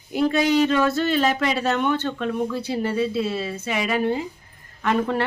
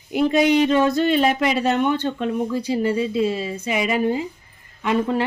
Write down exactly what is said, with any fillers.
ఇంకా ఈరోజు ఇలా పెడదాము చుక్కల ముగ్గు చిన్నది సైడ్ అని అనుకున్నా.